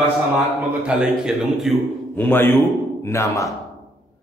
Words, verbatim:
Sama maga talai ke da mutiyo mumayu nama